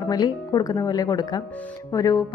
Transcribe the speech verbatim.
Normally കൊടുക്കുന്ന പോലെ കൊടുക്കാം. ഒരു